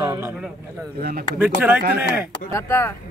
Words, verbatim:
మిర్చి రైతునే